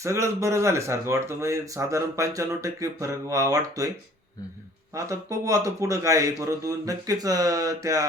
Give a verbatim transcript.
सगळंच बरं झाल्यासारखं वाटतं. म्हणजे साधारण पंच्याण्णव टक्के फरक वाटतोय. आता बघू आता पुढं काय आहे, परंतु नक्कीच त्या